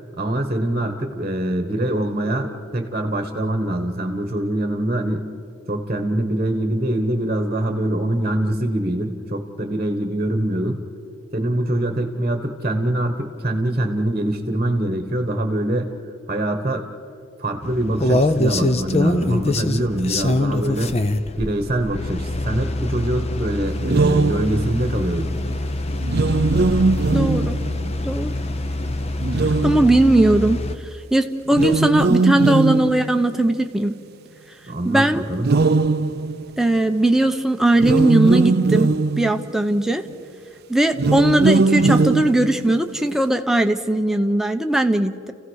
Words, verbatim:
Ama senin de artık e, birey olmaya tekrar başlaman lazım. Sen bu çocuğun yanında hani çok kendini birey gibi değil de biraz daha böyle onun yancısı gibiydin. Çok da birey gibi görünmüyordun. Senin bu çocuğa tekmeyi atıp kendini artık kendi kendini geliştirmen gerekiyor. Daha böyle hayata farklı bir bakış Hello, açısıyla this is bakman lazım. Dylan, and this is Anlatabiliyor muyum? the Biraz sound daha of a böyle fan. bireysel bakış açısı. Sen hep bu çocuğun böyle e, gölgesinde kalıyorsun. Doğru. Doğru. Ama bilmiyorum. Ya, o gün sana bir tane daha olan olayı anlatabilir miyim? Anlat Ben bakalım. e, biliyorsun ailemin yanına gittim bir hafta önce. Ve onunla da iki üç haftadır görüşmüyorduk. Çünkü o da ailesinin yanındaydı. Ben de gittim.